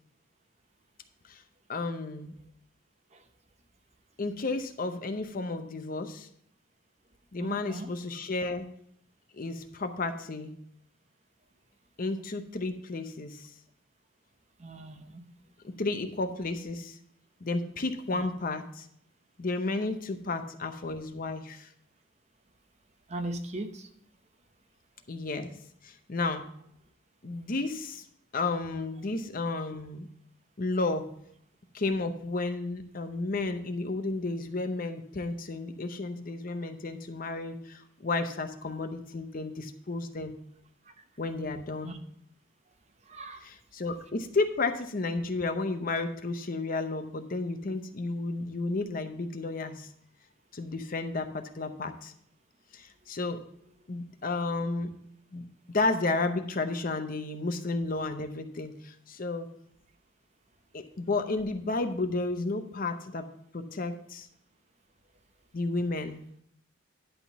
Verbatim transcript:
Um, in case of any form of divorce, the man is supposed to share his property into three places, three equal places, then pick one part. The remaining two parts are for his wife. And his kids? Yes. Now, this um this um law came up when um, men in the olden days, where men tend to in the ancient days, where men tend to marry wives as commodity, then dispose them when they are done. So it's still practiced in Nigeria when you marry through Sharia law, but then you tend to, you will- you will need like big lawyers to defend that particular part. So um that's the Arabic tradition and the Muslim law and everything. So it, but in the Bible there is no part that protects the women.